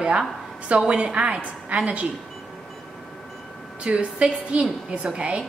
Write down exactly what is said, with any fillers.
Yeah, so we need add energy to sixteen is okay.